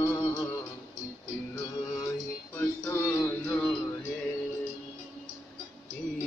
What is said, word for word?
इतना ही फसाना है।